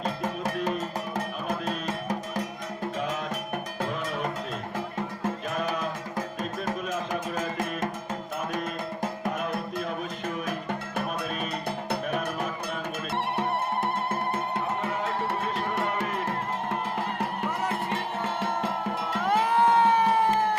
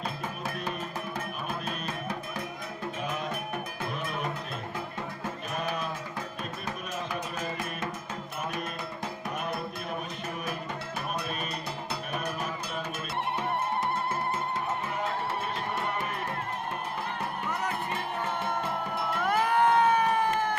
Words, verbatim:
ইতিমধ্যে আমাদের কাজ করানো হচ্ছে। যারা দেখবেন বলে আশা করে আছেন তাদের তারা অতি অবশ্যই আমাদের এই মেলার মাঠ প্রাঙ্গণে আপনারা হয়তো পরিবেশন পাবেন।